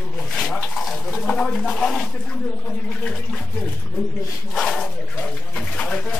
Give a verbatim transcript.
Tak? To nawet na panu sekundę odpowiednio. Ale teraz